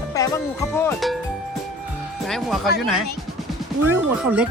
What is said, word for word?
แปลว่างูข้าวโพดไหนหัวเขาอยู่ไหนอุ้ยหัวเขาเล็ก